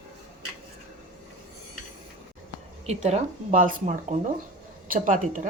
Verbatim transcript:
ಈ ಥರ ಬಾಲ್ಸ್ ಮಾಡಿಕೊಂಡು ಚಪಾತಿ ಥರ